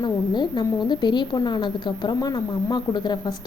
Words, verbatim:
ஒன்று நம்ம வந்து பெரிய பொண்ணு ஆனதுக்கப்புறமா நம்ம அம்மா கொடுக்குற ஃபஸ்ட்